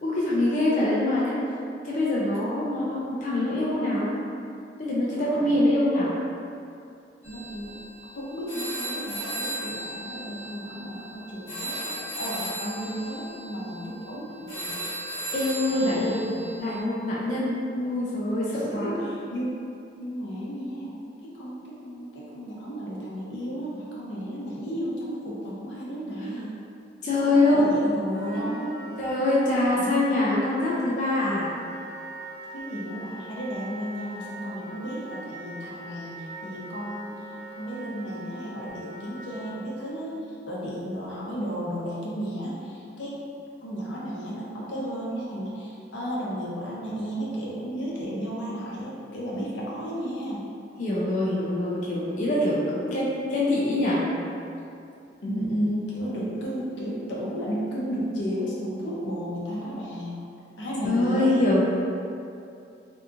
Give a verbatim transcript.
Ôi, cái thằng này ghê kể lại tao nói nhá. Thế bây giờ nó nó nó thằng ấy nó yêu con nào đấy? Bây giờ nó chia tay con My, nó yêu con nào? Nó yêu, tôi không biết nữa, nói chung là họ có tình cảm với nhau hay không mà không nói ra trường hết. Đâu phải đăng tin hết mà làm cho vỡ mộng tình cảm. Eo ơi, lại một lại một nạn nhân. Ôi trời ơi, sợ quá. nhưng nhưng mà nha, cái con cái con cái con nhỏ mà được thằng này yêu á là con này nó nhảy vô trong cái cuộc tình của hai đứa này. Trời Nó ơi, điên rồ đó. trời ơi, trà sang nhà con giáp thứ ba à? Chứ gì nữa, là hai đứa này đang quen nhau xong con này cũng biết là tại vì thằng này tại vì con con bé Linh này nó hay gọi điện kiểm tra rồi cái thứ á, gọi điện rồi hỏi đồ đồ đạc trong nhà á. Cái con nhỏ này á, nó hỏi cái bên cái thằng ờ đồng nghiệp của anh nè, cái kiểu cũng giới thiệu nhau qua lại á, kiểu là biết rõ á nha. Hiểu rồi, hiểu rồi, kiểu ý là kiểu ghen ghen tị ấy nhỉ? Ừ, ừ, kiểu được cưng, kiểu tưởng là được cưng được chiều xong rồi cướp bồ người ta đó bà. Ai mà Trời ơi, ngờ. hiểu.